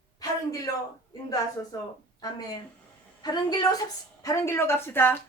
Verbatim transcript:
바른 길로 인도하소서. 아멘. 바른 길로 삽, 바른 길로 갑시다.